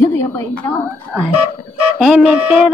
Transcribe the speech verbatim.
Ito yung pa inyo. Ay. Eh, may pera.